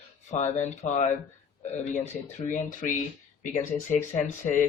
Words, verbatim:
five and five, uh, we can say three and three, we can say six and six,